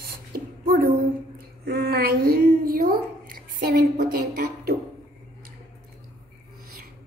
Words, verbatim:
ఇప్పుడు నైన్లో సెవెన్ పోతే ఎంత టూ.